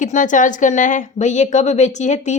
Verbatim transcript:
कितना चार्ज करना है भाई। ये कब बेची है? तीस